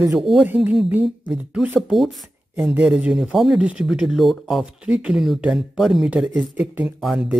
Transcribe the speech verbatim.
There is an overhanging beam with two supports, and there is a uniformly distributed load of three kilonewton per meter is acting on this